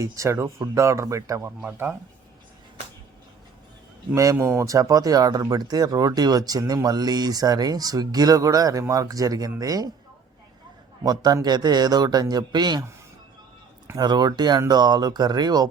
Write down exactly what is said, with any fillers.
ఇచ్చాడు. Food order పెట్టామన్నమాట. మేము chapati order పెడితే రోటీ వచ్చింది. మళ్ళీ ఈసారి స్విగ్గీలో కూడా రిమార్క్ జరిగింది. మొత్తానికైతే ఏదో ఒకటి అని చెప్పి రోటీ అండ్ ఆలు కర్రీ ఓపెన్